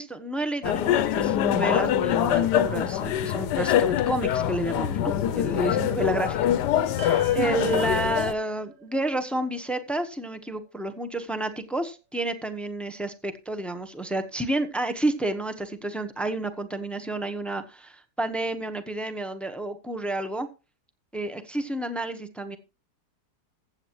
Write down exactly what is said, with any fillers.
no he leído sus novelas, son básicamente cómics que le llaman, ¿no? Novela gráfica. El, la Guerra Zombie Z, si no me equivoco, por los muchos fanáticos, tiene también ese aspecto, digamos, o sea, si bien ah, existe, ¿no?, esta situación, hay una contaminación, hay una pandemia, una epidemia donde ocurre algo, eh, existe un análisis también